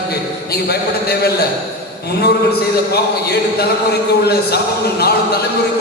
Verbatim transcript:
நீங்க பயப்பட தேவையில்லை. முன்னோர்கள் செய்த பாவம் ஏழு தலைமுறைக்கு உள்ள சாபங்கள் நாலு தலைமுறைக்கு